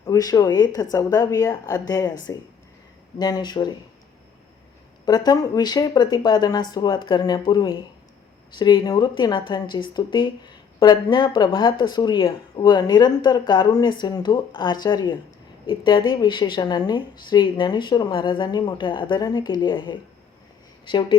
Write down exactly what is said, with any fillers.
विशो येथ चौदाव्या अध्यायाचे. ज्ञानेश्वरी. प्रथम विषय प्रतिपादनास सुरुवात करण्यापूर्वी श्री निवृत्तीनाथांची स्तुती प्रज्ञा प्रभात सूर्य व निरंतर कारुण्य सिंधू आचार्य इत्यादी विशेषणांनी श्री ज्ञानेश्वर महाराजांनी मोठ्या आदराने केली आहे. शेवटी